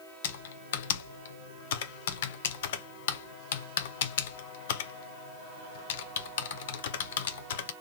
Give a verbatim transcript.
(no speech)